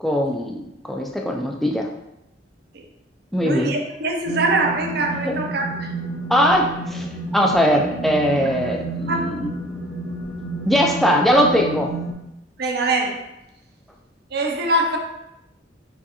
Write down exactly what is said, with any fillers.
con, con este, con morcilla. Muy, Muy bien. bien. bien, Susana, venga, me toca. Ah, vamos a ver. Eh, ya está, ya lo tengo. Venga, a ver. Es de la